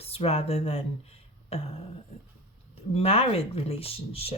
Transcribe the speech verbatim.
rather than uh, married relationships.